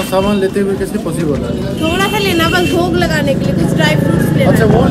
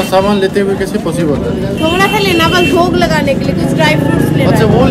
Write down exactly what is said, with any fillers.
सामान लेते हुए कैसे पॉसिबल है? थोड़ा सा लेना बस भोग लगाने के लिए, कुछ ड्राई फ्रूट्स लेना। अच्छा वो